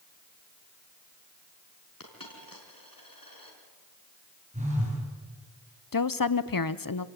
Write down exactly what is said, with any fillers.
Doe's sudden appearance in the